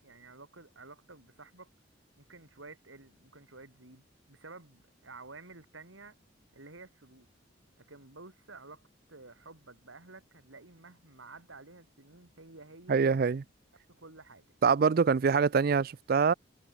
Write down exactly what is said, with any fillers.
يعني علاقة علاقتك بصاحبك ممكن شوية تقل، ممكن شوية تزيد بسبب عوامل تانية اللي هي الشروط. لكن بص، علاقة حبك بأهلك هتلاقي مهما عدى عليها السنين هي هي هي هي. نفس كل حاجة. ساعات برضو كان في حاجة تانية شفتها،